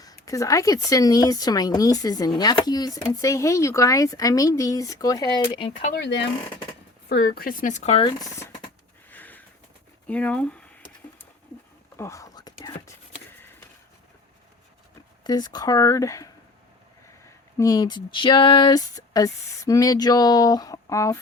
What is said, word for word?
Because I could send these to my nieces and nephews and say, hey, you guys, I made these. Go ahead and color them for Christmas cards. You know. Oh, look at that. This card needs just a smidgel off